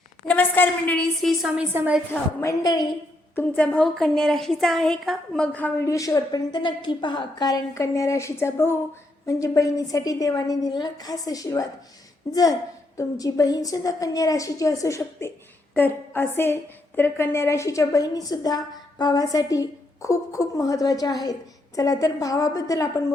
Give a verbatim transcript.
नमस्कार मंडळी, श्री स्वामी समर्थ मंडळी. तुमचा भाऊ कन्या राशीचा आहे का? मग हा व्हिडिओ शेवटपर्यंत नक्की पहा, कारण कन्या राशीचा भाऊ म्हणजे बहिणीसाठी देवाने दिलेला खास आशीर्वाद. जर तुमची बहीणसुद्धा कन्या राशीची असू शकते तर असेल तर कन्या राशीच्या बहिणीसुद्धा भावासाठी खूप खूप महत्त्वाच्या आहेत. चला तर भावाबद्दल आपण